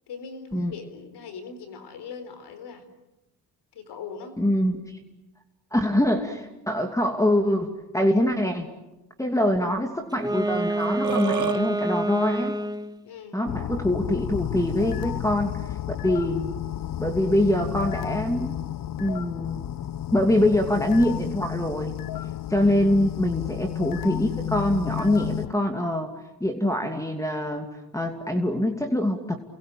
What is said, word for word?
Thì mình không Ừ. biết hay gì, mình chỉ nói lời nói thôi à, thì có ổn không? Ừ. Ờ, không, ừ, tại vì thế này này, cái lời nói, cái sức mạnh của lời nói nó còn mạnh mẽ hơn cả đòn roi ấy. Đó, Ừ. bạn cứ thủ thỉ thủ thỉ với với con, bởi vì bởi vì bây giờ con đã ừm, bởi vì bây giờ con đã nghiện điện thoại rồi, cho nên mình sẽ thủ thỉ với con, nhỏ nhẹ với con, ờ điện thoại này là ờ, ảnh hưởng đến chất lượng học tập